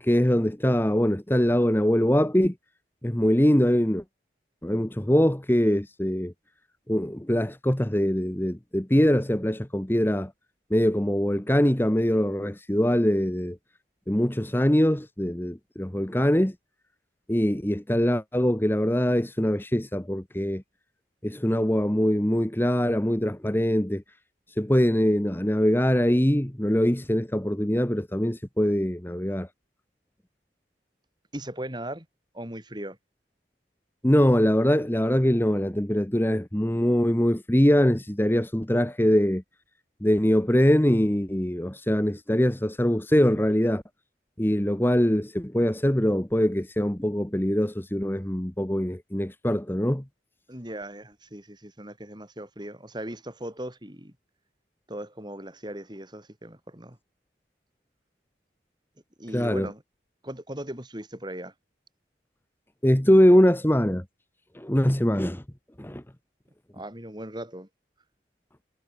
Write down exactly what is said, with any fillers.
que es donde está, bueno, está el lago Nahuel Huapi, es muy lindo, hay, un- hay muchos bosques, eh, un- plas- costas de, de- de- de piedra, o sea, playas con piedra medio como volcánica, medio residual de, de- de muchos años de, de- de los volcanes, y, y está el lago que la verdad es una belleza porque es un agua muy, muy clara, muy transparente. Se puede eh, na- navegar ahí, no lo hice en esta oportunidad, pero también se puede navegar. ¿Y se puede nadar o muy frío? No, la verdad, la verdad que no, la temperatura es muy, muy fría, necesitarías un traje de, de neopren y, o sea, necesitarías hacer buceo en realidad, y lo cual se puede hacer, pero puede que sea un poco peligroso si uno es un poco ine- inexperto, ¿no? Ya, ya, sí, sí, sí, suena que es demasiado frío. O sea, he visto fotos y todo es como glaciares y eso, así que mejor no. Y, y Claro. bueno, ¿cuánto, cuánto tiempo estuviste por allá? Estuve una semana, una semana. Ah, mira, un buen rato.